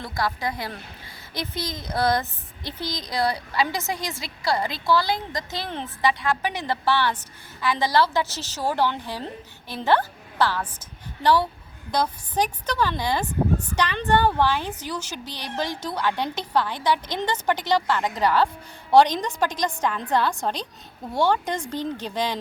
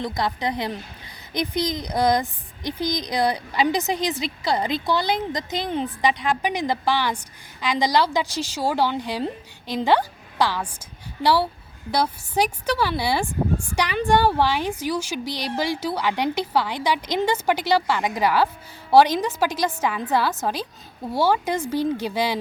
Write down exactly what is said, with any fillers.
look after him. If he, uh, if he, uh, I'm to say he's rec- recalling the things that happened in the past and the love that she showed on him in the past. Now, the sixth one is stanza wise. You should be able to identify that in this particular paragraph or in this particular stanza, sorry, what is being given.